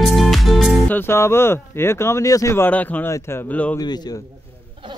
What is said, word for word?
साहब ये कम नहीं असीं वाड़ा खाना इत्थे ब्लॉग विच।